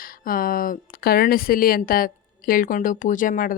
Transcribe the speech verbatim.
ಕರುಣಿಸಲಿ ಅಂತ ಕೇಳಿಕೊಂಡು ಪೂಜೆ ಮಾಡಿದ